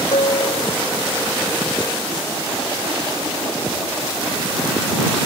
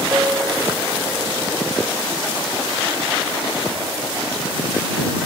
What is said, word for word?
(no speech)